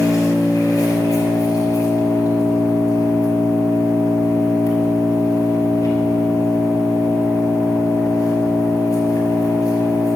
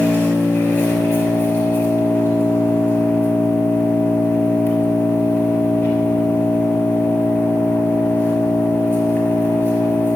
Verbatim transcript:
(no speech)